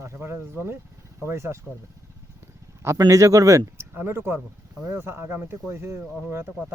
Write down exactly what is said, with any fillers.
আশেপাশে জমি সবাই চাষ করবে। আপনি নিজে করবেন? আমি একটু করবো, আমি আগামীতে কইছি অসুবিধা কথা